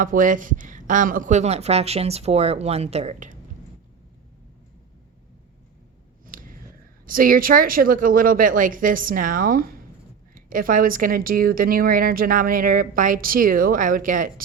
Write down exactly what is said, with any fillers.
up with um, equivalent fractions for one third. So your chart should look a little bit like this now. If I was going to do the numerator and denominator by two, I would get